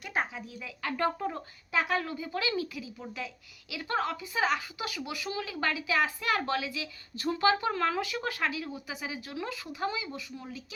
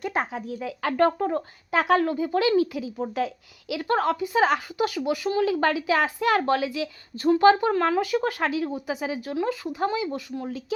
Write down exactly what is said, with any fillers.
কে টাকা দিয়ে দেয়, আর ডক্টরও টাকার লোভে পড়ে মিথ্যে রিপোর্ট দেয়। এরপর অফিসার আশুতোষ বসু মল্লিক বাড়িতে আসে আর বলে যে ঝুম্পার উপর মানসিক ও শারীরিক অত্যাচারের জন্য সুধাময়ী বসু মল্লিককে